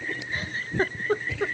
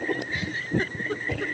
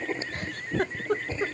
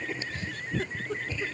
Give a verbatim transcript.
(no speech)